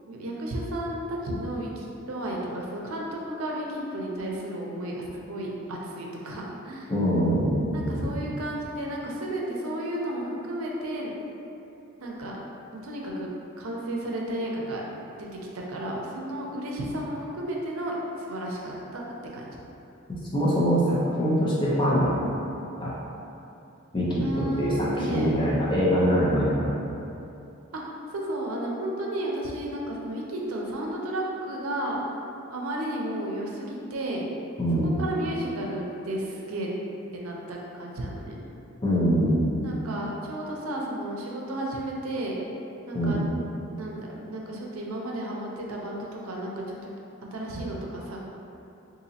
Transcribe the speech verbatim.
役者さんたちのウィキッド愛とか、その監督がウィキッドに対する思いがすごい熱いとか、うん、なんかそういう感じで、なんか全てそういうのも含めて、なんかとにかく完成された映画が出てきたから、その嬉しさも含めての素晴らしかったって感じ。そもそも作品としてファンだったのか、ウィキッドっていう作品みたいな、映画になる前から。あ、そうそう、あの本当に私なんかそのウィキッドのサウンドトラックがあまりにも良すぎて、うん、そこからミュージカルですげえってなった感じなのね。うん、なんかちょうどさ、その仕事始めて、なんか、うん、なんだろう、なんかちょっと今までハマってたバンドとか、なんかちょっと新しいのとかさ、